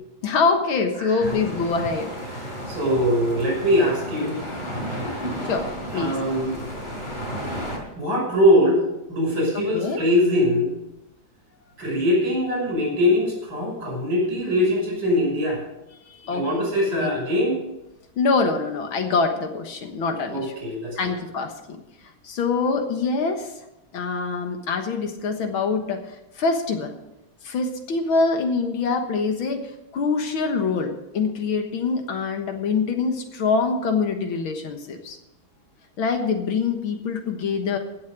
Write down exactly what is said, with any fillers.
Okay, so please go ahead. So let me ask you, Sure, please. um, what role do festivals Okay. plays in creating and maintaining strong community relationships in India? You want to say Okay. uh, again? No, no, no, no. I got the question. Not an issue. Okay, that's Thank good. you for asking. So, yes, um, as we discuss about uh, festival, festival in India plays a crucial role in creating and maintaining strong community relationships. Like they bring people together